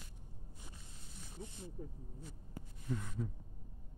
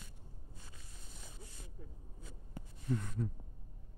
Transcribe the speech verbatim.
крупные такие.